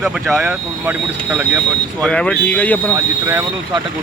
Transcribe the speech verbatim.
ਦਾ ਬਚਾਇਆ, ਮਾੜੀ ਮੋਟੀ ਸੱਟਾਂ ਲੱਗੀਆਂ। ਡਰਾਈਵਰ ਠੀਕ ਹੈ ਜੀ ਆਪਣਾ? ਹਾਂਜੀ, ਡਰਾਈਵਰ ਨੂੰ ਸੱਟ